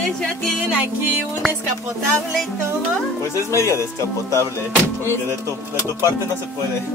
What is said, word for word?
Ya tienen aquí un descapotable y todo. Pues es medio descapotable, porque es... de, tu, de tu parte no se puede.